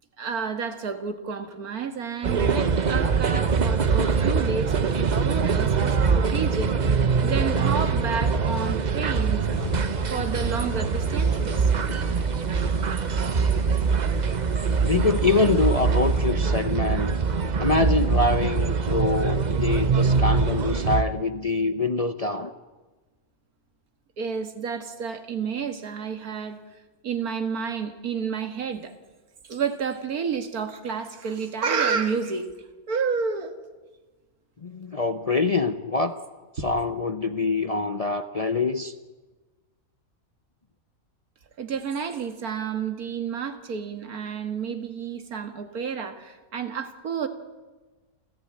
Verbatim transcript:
Uh, that's a good compromise, and let a kayak for a few days to experience the region, then hop back on trains for the longer distances. We could even do a road trip segment. Imagine driving through the Tuscan countryside with the windows down. Yes, that's the image I had in my mind, in my head, with a playlist of classical Italian music. Oh, brilliant! What song would be on the playlist? Definitely some Dean Martin and maybe some opera, and of course